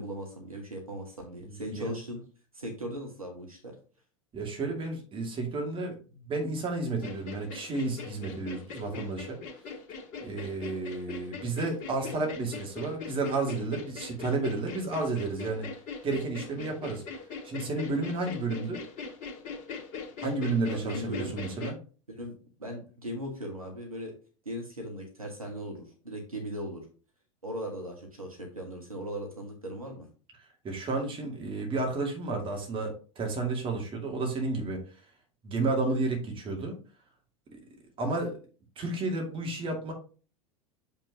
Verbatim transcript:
bulamazsam ya bir şey yapamazsam diye. Senin Ya, çalıştığın sektörde nasıl abi bu işler? ya şöyle benim e, sektörümde ben insana hizmet ediyorum. Yani kişiye hiz- hizmet ediyoruz biz vatandaşa. Ee, bizde arz talep meselesi var. Bizden arz edilir, biz şey, talep edilir, biz arz ederiz. Yani gereken işlemi yaparız. Şimdi senin bölümün hangi bölümdü? Hangi bölümlerde çalışabiliyorsun Benim mesela? benim ben gemi okuyorum abi. Böyle deniz kenarındaki tersane olur. Direkt gemide olur. Oralarda daha çok çalışmayı planlıyorum. Senin oralarda tanıdıkların var mı? Ya şu an için e, bir arkadaşım vardı aslında tersanede çalışıyordu. O da senin gibi gemi adamı diyerek geçiyordu. E, Ama Türkiye'de bu işi yapmak